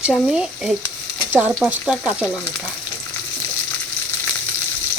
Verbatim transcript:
আমি এই চার পাঁচটা কাঁচা লঙ্কা